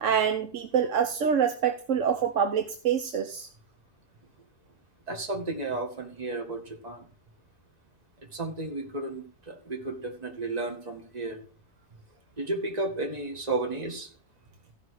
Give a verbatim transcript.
and people are so respectful of our public spaces. That's something I often hear about Japan. It's something we couldn't we could definitely learn from here. Did you pick up any souvenirs?